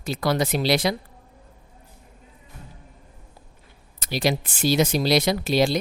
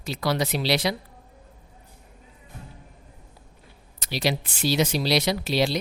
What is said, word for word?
Click on the simulation. You can see the simulation clearly.